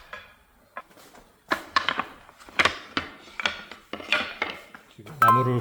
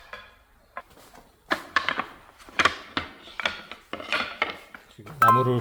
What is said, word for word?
나무를